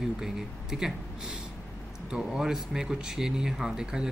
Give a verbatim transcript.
View कहेंगे, ठीक है। तो और इसमें कुछ ये नहीं है। हाँ, देखा जाए